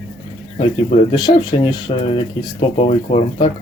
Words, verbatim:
Який буде дешевше, ніж якийсь топовий корм, так?